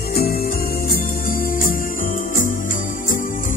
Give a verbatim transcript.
(no speech)